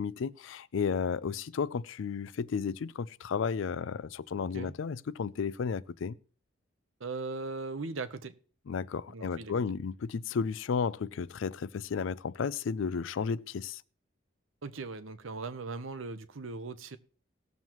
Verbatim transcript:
limité et heu, aussi toi quand tu fais tes études, quand tu travailles, heu, sur ton OK. ordinateur, est-ce que ton téléphone est à côté? Heu, oui, il est à côté. D'accord et Donc bah, oui, tu il est à vois une côté. une petite solution, un truc, heu, très, très facile à mettre en place, c'est de le changer de pièce. OK, ouais, donc en vrai vraiment le du coup le retirer